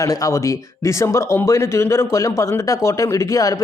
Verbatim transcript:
അവധി. ഡിസംബർ ഒമ്പതിന് തിരുവനന്തപുരം, കൊല്ലം, പത്തനംതിട്ട, കോട്ടയം, ഇടുക്കി, ആലപ്പുഴ